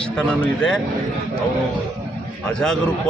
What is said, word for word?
ತನೂ ಇದೆ. ಅವರು ಅಜಾಗರೂಕ